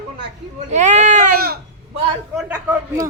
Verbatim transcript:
না কি বলি এই বল কোনটা করবি